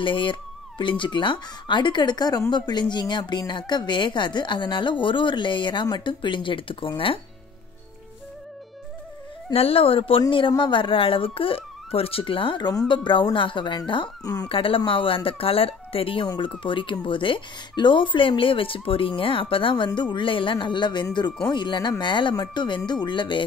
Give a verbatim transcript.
Layer பிழிஞ்சுக்கலாம். அடுக்கடுக்கா ரொம்ப பிழிஞ்சிங்க அப்படின்னாக்க வேகாது. அதனால ஒரு ஒரு லேயரா மட்டும் பிழிஞ்சு எடுத்துக்கோங்க. நல்ல ஒரு பொன்னிறமா வர்ற அளவுக்கு பொரிச்சுக்கலாம். ரொம்ப ப்ரௌன் ஆக வேண்டாம். கடலை மாவு அந்த கலர் தெரியும் உங்களுக்கு பொரிக்கும் போதே. லோ ஃப்ளேம்லேயே வச்சு பொரிங்க. அப்பதான் வந்து உள்ள எல்லாம் நல்லா வெந்திருக்கும். இல்லைன்னா மேலே மட்டும் வெந்து உள்ள வே